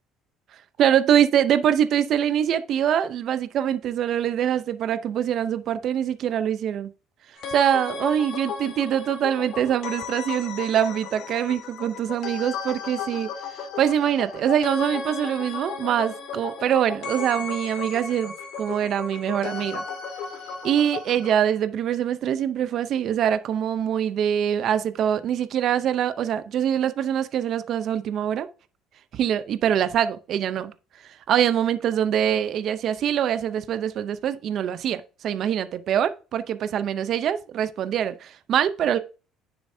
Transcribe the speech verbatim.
Claro, tuviste, de por sí tuviste la iniciativa, básicamente solo les dejaste para que pusieran su parte y ni siquiera lo hicieron. O sea, ay, yo te entiendo totalmente esa frustración del ámbito académico con tus amigos, porque sí, pues imagínate, o sea, digamos, a mí pasó lo mismo, más como, pero bueno, o sea, mi amiga sí es como era mi mejor amiga. Y ella desde primer semestre siempre fue así, o sea, era como muy de hace todo, ni siquiera hace la, o sea, yo soy de las personas que hacen las cosas a última hora. Y, lo- y pero las hago, ella no. Había momentos donde ella decía, sí, lo voy a hacer después, después, después, y no lo hacía. O sea, imagínate, peor, porque pues al menos ellas respondieron. Mal, pero